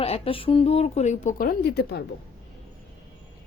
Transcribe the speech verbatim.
একটা সুন্দর করে উপকরণ দিতে পারবো।